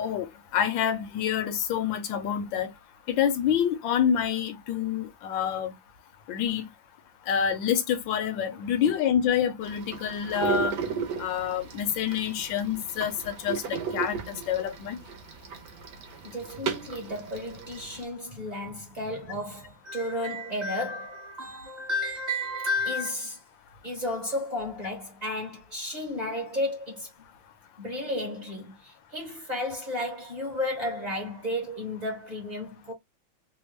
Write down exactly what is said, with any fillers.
Oh, I have heard so much about that. It has been on my to uh, read uh, list forever. Did you enjoy a political uh, uh, machinations uh, such as like characters development? Definitely, the politician's landscape of Turan error is is also complex, and she narrated it brilliantly. It felt like you were uh, right there in the premium cook.